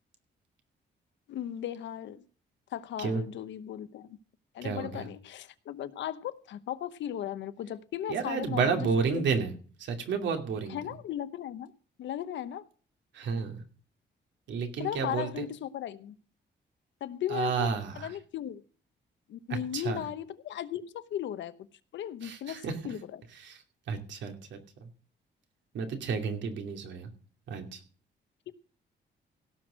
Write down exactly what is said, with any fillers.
बेहाल, थकाल क्यों? जो भी बोलते हैं। अरे क्या हो पता गया? नहीं, मैं बस आज बहुत थका हुआ फील हो रहा है मेरे को, जबकि मैं यार साढ़े आज नौ बड़ा बजे सोई बोरिंग दिन थी। है। सच में बहुत बोरिंग है ना, दिन। लग रहा है ना, लग रहा है ना। हाँ। लेकिन पता है, मैं क्या बारह बोलते। घंटे सोकर आई हूँ, तब भी मेरे को पता आ नहीं क्यों अच्छा। नींद आ रही है, पता नहीं अजीब सा फील हो रहा है, कुछ बड़े वीकनेस सा फील हो रहा है। अच्छा अच्छा अच्छा। मैं तो छह घंटे भी नहीं सोया आज।